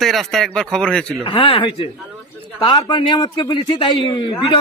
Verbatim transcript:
তো এই রাস্তার একবার খবর হয়েছিল। হ্যাঁ হয়েছে, তারপর নিয়ামতকে বলেছি তাই ভিডিও